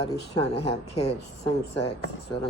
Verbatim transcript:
He's trying to have kids, same sex, is what I'm